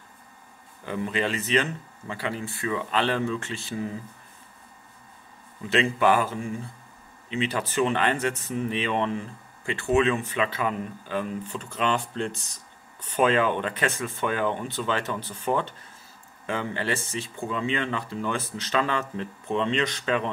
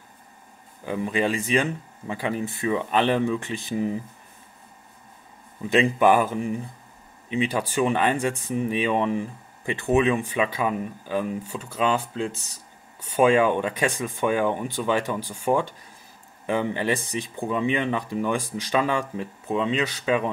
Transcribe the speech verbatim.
ähm, realisieren. Man kann ihn für alle möglichen und denkbaren Imitationen einsetzen. Neon, Petroleumflackern, ähm, Fotografblitz, Feuer oder Kesselfeuer und so weiter und so fort. Ähm, er lässt sich programmieren nach dem neuesten Standard mit Programmiersperre